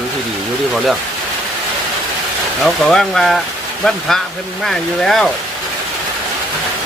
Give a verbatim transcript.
ที่ดีอยู่ที่พอเรื่องเราก็ว่างว่าบ้านพระเพิ่นมาอยู่แล้ว